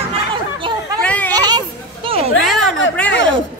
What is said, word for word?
Pruébalo, pruébalo.